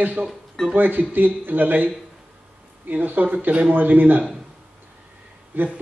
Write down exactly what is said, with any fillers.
Eso no puede existir en la ley y nosotros queremos eliminarlo. Después,